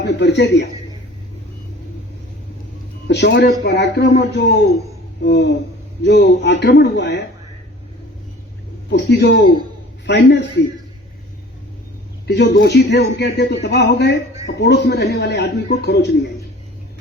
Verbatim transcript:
ने परिचय दिया। तो शौर्य पराक्रम और जो जो आक्रमण हुआ है उसकी जो फाइनल्स थी कि जो दोषी थे उनके अड्डे तो तबाह हो गए और पड़ोस में रहने वाले आदमी को खरोच नहीं आई।